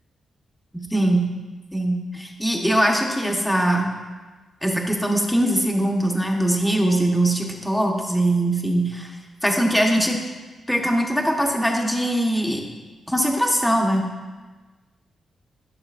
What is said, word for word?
Sim, sim. E eu acho que essa, essa questão dos quinze segundos, né, dos Reels e dos TikToks, e, enfim, faz com que a gente perca muito da capacidade de concentração, né?